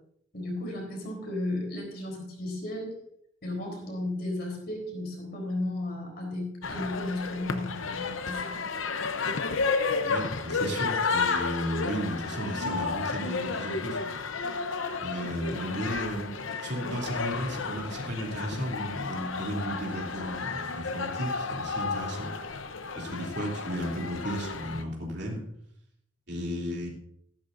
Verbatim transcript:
Du coup, j'ai l'impression que l'intelligence artificielle, elle rentre dans des aspects qui ne sont pas vraiment euh, adé- adéquats justement à, à ça. Oui, c'est sûr. Euh, oui, de toute façon, ça va rentrer dans dans les deux. Euh, mais euh, si on commence à regarder, c'est quand même, c'est quand même intéressant. Hein. Le domaine du développement informatique, c'est aussi intéressant. Parce que des fois, tu es un peu bloqué sur un problème et